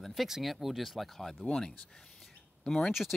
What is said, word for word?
Then fixing it will just like hide the warnings. The more interesting